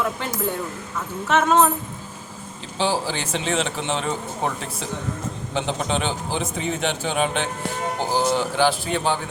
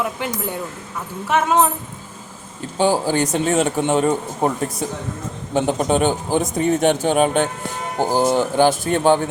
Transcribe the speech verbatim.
പെൺപിള്ളേരോട് അതും കാരണമാണ്. ഇപ്പോൾ റീസെൻ്റ്ലി നടക്കുന്ന ഒരു പൊളിറ്റിക്സ് ബന്ധപ്പെട്ട ഒരു ഒരു സ്ത്രീ വിചാരിച്ച ഒരാളുടെ രാഷ്ട്രീയ ഭാവി